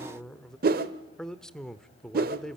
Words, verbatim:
or, or, the, or let's move the weather they've